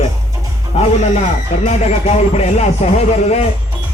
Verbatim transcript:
ಹಾಗೂ ನನ್ನ ಕರ್ನಾಟಕ ಕಾವಲು ಪಡೆ ಎಲ್ಲ ಸಹೋದರರೇ